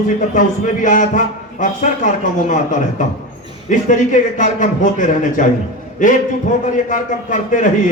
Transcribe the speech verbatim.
करता उसमें भी आया था, अक्सर कार्यक्रमों में आता रहता हूँ। इस तरीके के कार्यक्रम होते रहने चाहिए, एकजुट होकर ये कार्यक्रम करते रहिए।